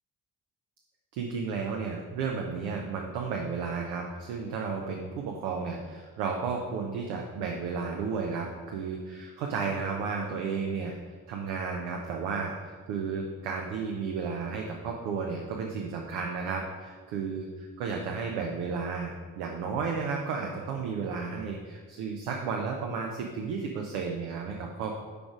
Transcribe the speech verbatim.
จริงๆแล้วเนี่ยเรื่องแบบเนี้ยมันต้องแบ่งเวลาครับซึ่งถ้าเราเป็นผู้ปกครองเนี่ยเราก็ควรที่จะแบ่งเวลาด้วยครับคือเข้าใจนะครับว่าตัวเองเนี่ยทำงานครับแต่ว่าคือการที่มีเวลาให้กับครอบครัวเนี่ยก็เป็นสิ่งสำคัญนะครับคือก็อยากจะให้แบ่งเวลาอย่างน้อยนะครับก็อาจจะต้องมีเวลาให้คือสักวันละประมาณสิบถึงยี่สิบเปอร์เซ็นต์เนี่ยครับให้กับครอบ